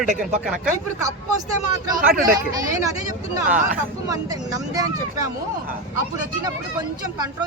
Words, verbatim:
పక్కన ఇప్పుడు కప్పు వస్తే మాత్రం నేను అదే చెప్తున్నా, కప్పు నమ్దే అని చెప్పాము. అప్పుడు వచ్చినప్పుడు కొంచెం కంట్రోల్